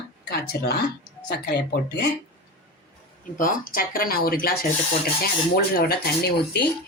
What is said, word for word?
காய்ச்சிடலாம் சர்க்கரையை போட்டு. இப்போ சர்க்கரை நான் ஒரு கிளாஸ் எடுத்து போட்டிருக்கேன். அது மூழ்கிற விட தண்ணி ஊற்றி